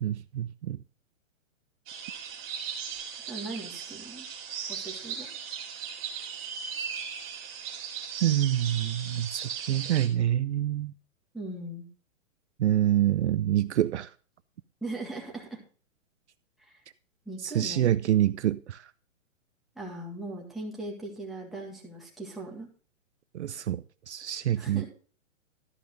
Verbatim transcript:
うんうんうん。何好きなの？おすすめ。うーん、好き以外ね。うん。うーん、肉。肉寿司ね。焼肉。ああ、もう典型的な男子の好きそうな。そう、寿司焼肉。